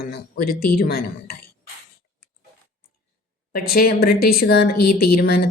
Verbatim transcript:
എന്ന് ഒരു തീരുമാനമുണ്ടായി. പക്ഷേ ബ്രിട്ടീഷുകാർ ഈ തീരുമാനത്തെ